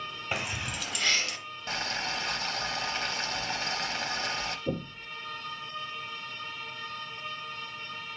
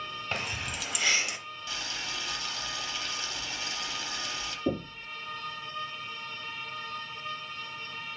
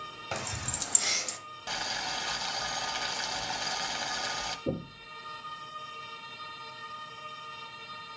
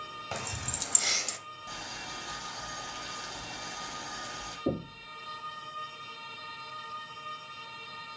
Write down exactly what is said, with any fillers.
(no speech)